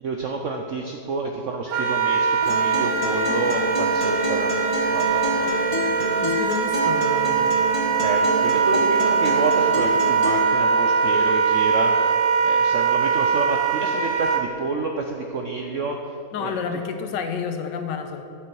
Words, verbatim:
Io diciamo per anticipo e ti fanno lo sfido misto, coniglio, pollo, pancetta. Guarda, Lo sfido misto non l'ho mangiato. eh, lo sfido è quello che mettono che ruota soprattutto in macchina con lo spiego che gira. Eh, se lo mettono solo la mattina sono dei pezzi di pollo, pezzi di coniglio. No, allora, e perché tu sai che io sono campana, sono